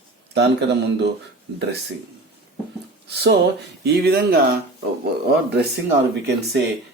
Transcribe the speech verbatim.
దానికన్నా ముందు dressing. So ఈ విధంగా dressing are we can say